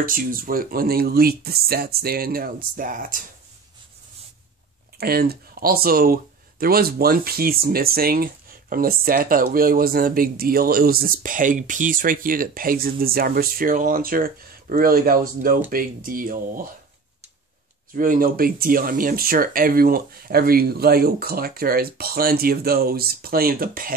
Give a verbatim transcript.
choose when they leaked the sets. They announced that. And also, there was one piece missing from the set, but it really wasn't a big deal. It was this peg piece right here that pegs the Zambersphere launcher. But really, that was no big deal. It's really no big deal. I mean, I'm sure everyone, every LEGO collector has plenty of those, plenty of the pegs.